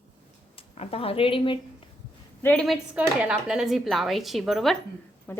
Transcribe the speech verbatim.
आता हा readymade readymade skirt याला आपल्याला झिप लावायची, बरोबर.